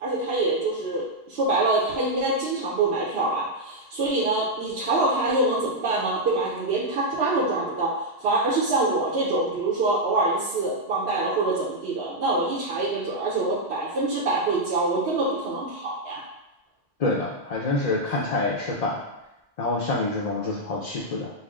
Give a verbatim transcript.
而且他也就是说白了，他应该经常多买票啊。所以呢，你查到他又能怎么办呢？对吧？你连他抓都抓不到，反而是像我这种，比如说偶尔一次忘带了或者怎么地的，那我一查一个准，而且我百分之百会交，我根本不可能跑呀。对的，还真是看菜吃饭，然后像你这种就是好欺负的。